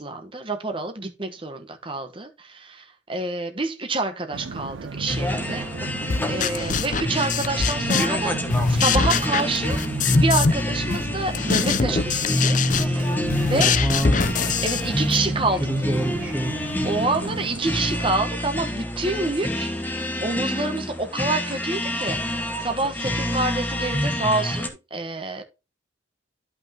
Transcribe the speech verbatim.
landı. Rapor alıp gitmek zorunda kaldı. Ee, biz üç arkadaş kaldık iş yerinde. Ee, ve üç arkadaştan sonra sabaha karşı bir arkadaşımız da nöbet taşı bitirdi. Ve evet iki kişi kaldık. O anda da iki kişi kaldık ama bütün yük omuzlarımızda o kadar kötüydü ki sabah sekiz vardiyası gelince sağ olsun ee,